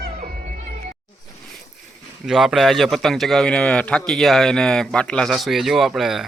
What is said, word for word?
જો આપણે આજે પતંગ ચગાવીને થાકી ગયા હોય ને બાટલા સાસુએ જો આપણે